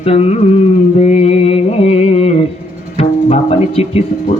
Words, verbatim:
संदेश बापाने चिठ्ठी